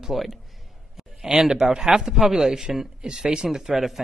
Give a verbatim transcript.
employed, and about half the population is facing the threat of